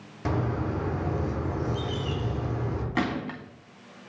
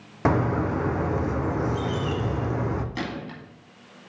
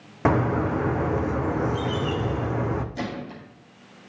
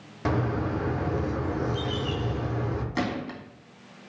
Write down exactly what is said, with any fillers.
(no speech)